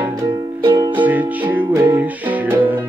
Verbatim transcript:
situation.